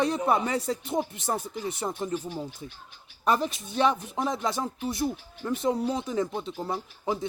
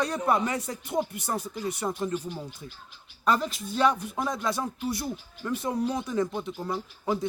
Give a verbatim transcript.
voyez pas, mais c'est trop puissant ce que je suis en train de vous montrer. Avec Cydia, on a de l'argent toujours. Même si on monte n'importe comment, on